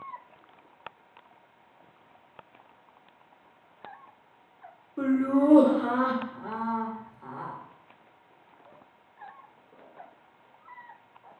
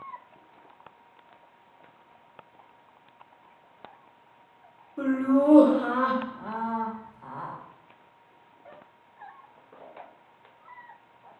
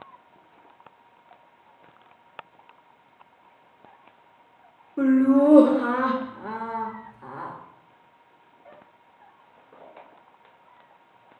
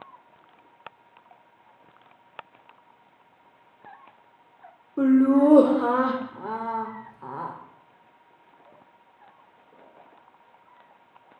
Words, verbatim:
(no speech)